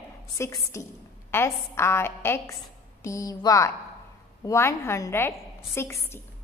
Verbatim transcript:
sixty. S I X T Y. one hundred sixty.